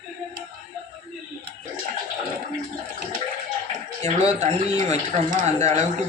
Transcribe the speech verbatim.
எவ்வளோ தண்ணி வைக்கிறோமோ அந்த அளவுக்கு